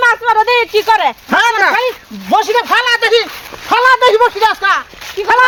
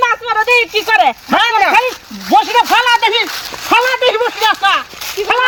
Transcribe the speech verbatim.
মাছ মারা দেখি কি করে হ্যাঁ না বসিরে ফালা দেখি ফালা দেখি বসিরে আসা কি ফালা